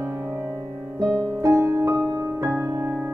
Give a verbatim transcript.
(no speech)